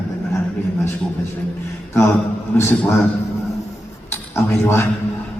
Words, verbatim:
เป็นประธานนักเรียนมาสกูลเพสเลยก็รู้สึกว่าเอาไงดีวะ